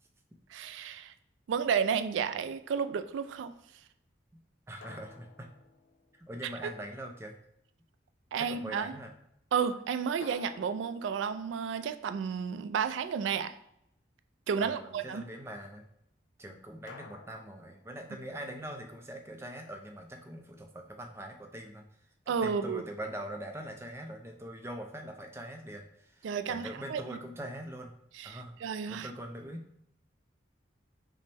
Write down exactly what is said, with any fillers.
Vấn đề nan giải, có lúc được có lúc không. Ủa nhưng mà An đánh lâu chưa? Chắc là An mới đánh hả? hả? Ừ, An mới gia nhập bộ môn cầu lông ờ, chắc tầm ba tháng gần đây à. Trường đánh lâu Ờ, rồi chứ tôi hả? nghĩ mà trường cũng đánh được một năm rồi. Với lại tôi nghĩ ai đánh lâu thì cũng sẽ kiểu try hết ở, nhưng mà chắc cũng phụ thuộc vào cái văn hóa của team thôi. Cái team tôi Ừ. từ ban đầu nó đã rất là try hết rồi nên tôi vô một phát là phải try hết liền. Trời, căng Đồng đội thẳng bên quá tôi vậy. cũng try hết luôn. Ờ, Trời bên ơi. tôi con nữ ấy.